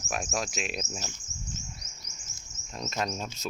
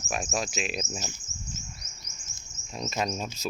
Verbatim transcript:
ฝายท่อ เจ เอส นะครับทั้งคันครับ